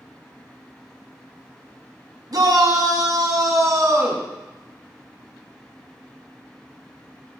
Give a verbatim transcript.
Gol!